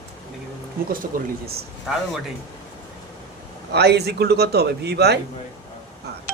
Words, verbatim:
মুখস্থ করে লিখিস। তারও বটেই। আই ইজ ইকুয়াল টু কত হবে? V by R.